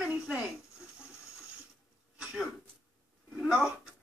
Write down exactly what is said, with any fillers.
anything. Shoot. You know,